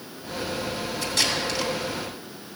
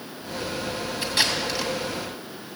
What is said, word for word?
(no speech)